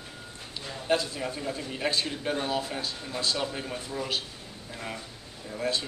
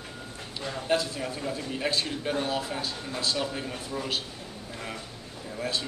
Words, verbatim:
That's the thing. I think I think we executed better on offense, and myself making my throws. And uh, yeah, last week.